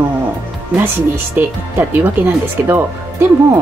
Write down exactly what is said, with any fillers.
なしにしていったというわけなんですけど、でも